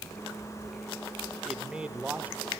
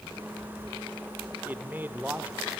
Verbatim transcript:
It made logic.